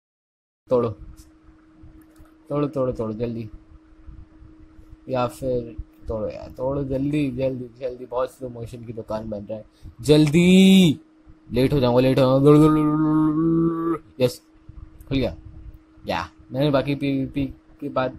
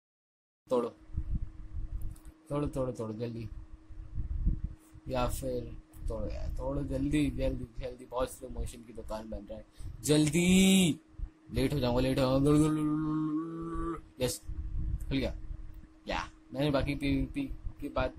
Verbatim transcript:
तोड़ो तोड़ो तोड़ो तोड़ो जल्दी, या फिर तोड़ो यार, तोड़ो जल्दी जल्दी जल्दी। बहुत स्लो मोशन की दुकान बन रहा है, जल्दी, लेट हो जाऊंगा लेट हो जाऊंगा। यस खुल गया। या मैंने बाकी पीवीपी के बाद